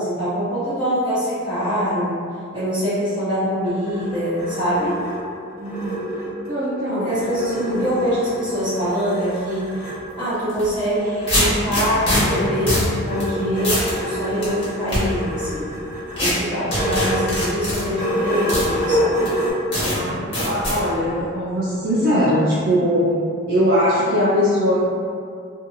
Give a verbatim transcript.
Tá por conta do aluguel ser caro, eu não sei a questão da comida, sabe? Não, Porque então, as pessoas, o que eu vejo as pessoas falando é que, ah, tu consegue juntar dinheiro com dinheiro só em outro país, e ficar com mais disso, sabe? olha, eu vou ser sincero, tipo, eu acho que a pessoa